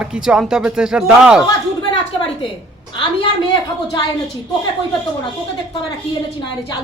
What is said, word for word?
কিছু আনতে হবে সেটা দাও। খাওয়া জুটবে না আজকে বাড়িতে। আমি আর মেয়ে খাবো যা এনেছি, তোকে কই করতে হবে না, তোকে দেখতে হবে না কি এনেছি না এনেছি।